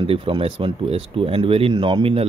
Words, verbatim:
from S one to S two and very nominal